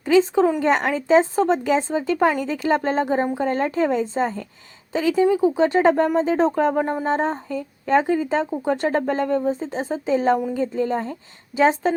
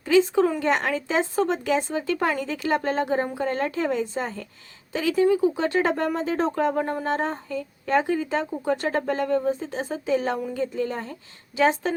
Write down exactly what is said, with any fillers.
Greece करून घ्या आणि त्याचसोबत गॅसवरती पाणी देखील आपल्याला गरम करायला ठेवायचं आहे। तर इथे मी कुकरच्या डब्यामध्ये ढोकळा बनवणार आहे। याकरिता कुकरच्या डब्याला व्यवस्थित असं तेल लावून घेतलेलं आहे। जास्त